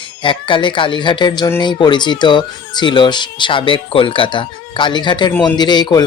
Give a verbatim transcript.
এককালে কালীঘাটের জন্যেই পরিচিত ছিল সাবেক কলকাতা। কালীঘাটের মন্দিরে এই